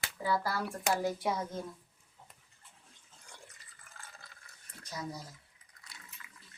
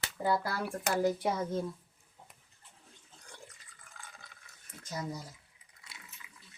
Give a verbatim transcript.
तर आता आमचं चाललंय चहा घेणं. छान झाला.